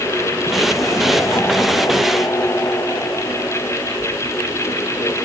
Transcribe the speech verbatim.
(no speech)